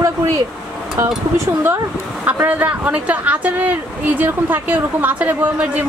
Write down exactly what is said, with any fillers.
পুরোপুরি খুবই সুন্দর। আপনারা অনেকটা আচারের এই যেরকম থাকে ওরকম আচারের বয়মের যে